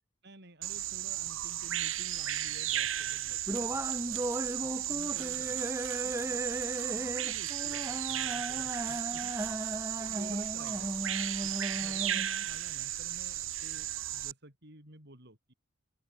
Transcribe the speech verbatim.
नाही, नाही. अरे थोडं आणखीन ते मीटिंग लांबली आहे बॉससोबत बसलोय. Probando el bocote. तेवढंच राहिलं. कारण कंटाळा आला ना, तर मग ते जसं की मी बोललो, की